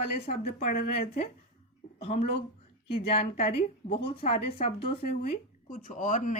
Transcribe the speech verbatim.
वाले शब्द पढ़ रहे थे, हम लोग की जानकारी बहुत सारे शब्दों से हुई, कुछ और नहीं।